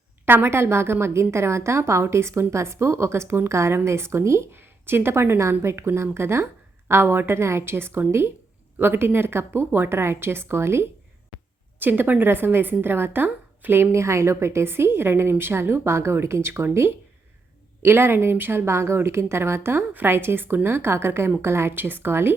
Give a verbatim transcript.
టమాటాలు బాగా మగ్గిన తర్వాత పావు టీ స్పూన్ పసుపు, ఒక స్పూన్ కారం వేసుకొని చింతపండు నానబెట్టుకున్నాం కదా, ఆ వాటర్ని యాడ్ చేసుకోండి. ఒకటిన్నర కప్పు వాటర్ యాడ్ చేసుకోవాలి. చింతపండు రసం వేసిన తర్వాత ఫ్లేమ్ని హైలో పెట్టేసి రెండు నిమిషాలు బాగా ఉడికించుకోండి. ఇలా రెండు నిమిషాలు బాగా ఉడికిన తర్వాత ఫ్రై చేసుకున్న కాకరకాయ ముక్కలు యాడ్ చేసుకోవాలి.